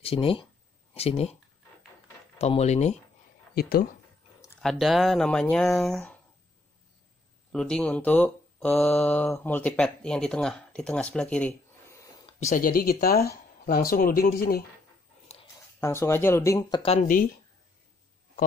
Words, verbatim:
di sini, di sini, tombol ini, itu ada namanya loading untuk uh, multipad yang di tengah, di tengah sebelah kiri. Bisa jadi kita langsung loading di sini, langsung aja loading, tekan di